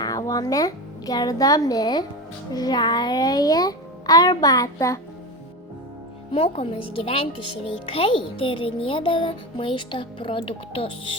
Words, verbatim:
عوامة جردمة žaliąją arbatą. Moko mus gyventi sveikai, tyrinėdami maisto produktus.